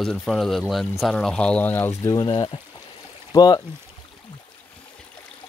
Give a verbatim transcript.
was in front of the lens. I don't know how long I was doing that, but